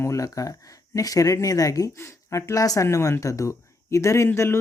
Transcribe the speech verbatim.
ಮೂಲಕ. ನೆಕ್ಸ್ಟ್ ಎರಡನೇದಾಗಿ ಅಟ್ಲಾಸ್ ಅನ್ನುವಂಥದ್ದು, ಇದರಿಂದಲೂ